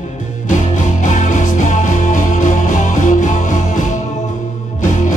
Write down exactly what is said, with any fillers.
(no speech)